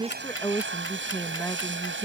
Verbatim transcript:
Crystal Ellison became American Museum